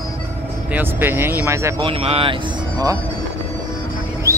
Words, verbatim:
Tem os perrengues, mas é bom demais. Ó.